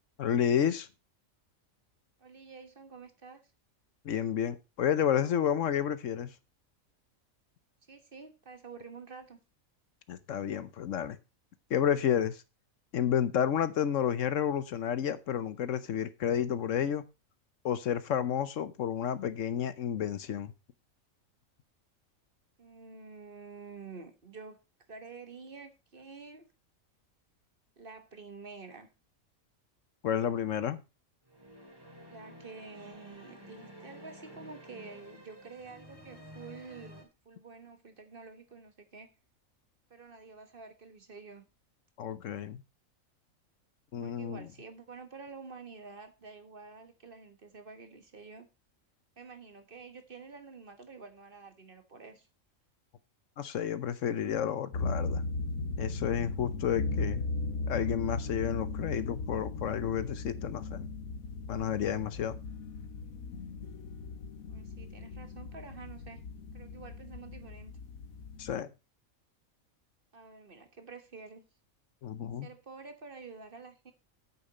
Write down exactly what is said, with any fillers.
Liz, Hola Jason, ¿cómo estás? bien, bien. Oye, ¿te parece si jugamos a qué prefieres? Sí, sí, para desaburrirme un rato. Está bien, pues dale. ¿Qué prefieres? ¿Inventar una tecnología revolucionaria pero nunca recibir crédito por ello? ¿O ser famoso por una pequeña invención? Mm, yo creería que la primera, ¿Cuál es la primera? la que dijiste algo así como que yo creé algo que full, full bueno, full tecnológico y no sé qué, pero nadie va a saber que lo hice yo. Ok. Porque igual Mm, si es bueno para la humanidad, da igual que la gente sepa que lo hice yo. Me imagino que ellos tienen el anonimato, pero igual me van a dar dinero por eso. no sé, yo preferiría lo otro, la verdad. Eso es injusto de que alguien más se lleve los créditos por, por algo que tú hiciste, no sé. Bueno, sería demasiado. Pues sí, tienes razón, pero ajá, no sé. Creo que igual pensamos diferente. Sí. A ver, mira, ¿qué prefieres? Ujú. ¿Ser pobre pero ayudar a la gente?